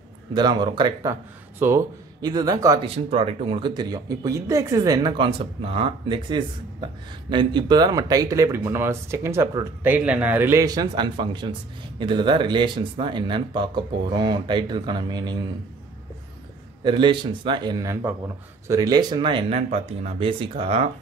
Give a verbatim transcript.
இதெல்லாம் வரும் கரெக்டாக. ஸோ இதுதான் கார்ட்டீசியன் ப்ராடக்ட் உங்களுக்கு தெரியும். இப்போ இந்த எக்ஸசைஸ் என்ன கான்செப்ட்னா, இந்த எக்ஸசைஸ் இப்போ தான் நம்ம டைட்டிலே படிப்போம். நம்ம செகண்ட் சாப்டரோட டைட்டில் என்ன, ரிலேஷன்ஸ் அண்ட் ஃபங்க்ஷன்ஸ். இதில் தான் ரிலேஷன்ஸ் தான் என்னன்னு பார்க்க போகிறோம். டைட்டிலுக்கான மீனிங் ரிலேஷன்ஸ் தான் என்னன்னு பார்க்க போகிறோம். ஸோ ரிலேஷன்னா என்னன்னு பார்த்தீங்கன்னா பேசிக்காக